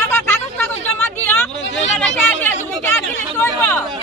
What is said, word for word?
কাগজ কাগজ জমা দিও